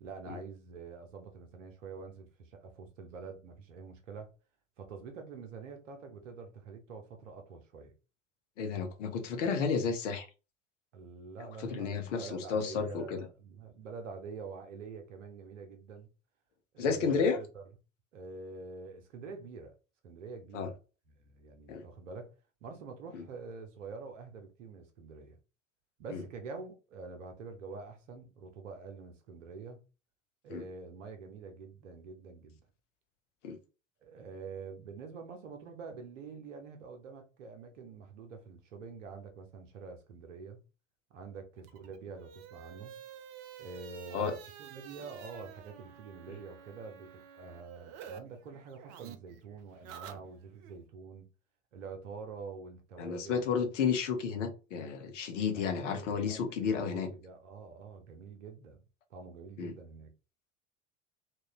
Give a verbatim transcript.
لا انا مم. عايز آه، اظبط الميزانيه شويه وانزل في شقه في وسط البلد، مفيش اي مشكله. فتظبيطك للميزانيه بتاعتك بتقدر تخليك تقعد فتره اطول شويه. ايه ده، انا أنا كنت فاكرها غاليه زي الساحل. لا كنت لا فاكر ان هي في خالص، نفس بلد مستوى الصرف عاديه. وكده. بلد عاديه وعائليه كمان، جميله جدا. زي آه، اسكندريه. تقدر. آه، اسكندريه كبيره، اسكندريه كبيره. اه. آه، يعني انت يعني. واخد بالك، مرسى مطروح مم. آه، صغيره واهدى بكتير من اسكندريه. بس مم. كجو انا بعتبر جواها احسن، رطوبه اقل من اسكندريه. مم. آه، الميه جميله جدا جدا جدا. مم. آه، بالنسبه لمرسى مطروح بقى بالليل، يعني هيبقى قدامك اماكن محدوده في الشوبينج. عندك مثلا شارع اسكندريه، عندك سوق ليبيا لو تسمع عنه. آه، اه. في سوق ليبيا اه الحاجات اللي بتيجي من ليبيا وكده بتبقى عندك كل حاجه خاصه بالزيتون وانواعه وزيت الزيتون، العطاره انا سمعت والتوابل. برضه التين الشوكي هناك آه، شديد، يعني عارف ان اه هو ليه سوق اه كبير قوي اه هناك. يا اه اه جميل جدا، طعمه جميل مم. جدا هناك.